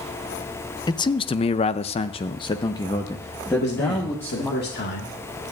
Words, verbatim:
It seems to me rather, Sancho, said Don Quixote, that the thou wouldst... The first time